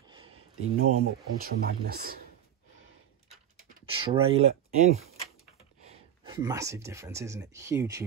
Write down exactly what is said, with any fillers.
the normal Ultra Magnus trailer in. Massive difference, isn't it? Huge, huge.